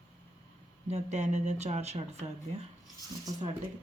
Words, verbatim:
ਜਾਂ ਤਿੰਨ ਜਾਂ ਚਾਰ ਛੱਡ ਸਕਦੇ ਆ ਆਪਾਂ। ਸਾਡੇ